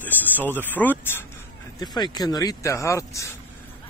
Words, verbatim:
This is all the fruit. And if I can read the heart